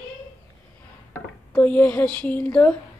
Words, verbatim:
तो ये है शील्ड